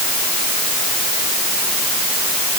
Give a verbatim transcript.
(no speech)